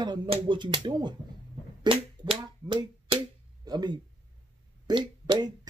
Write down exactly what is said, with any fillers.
gotta know what you're doing. Big Y, make big. I mean, big bank.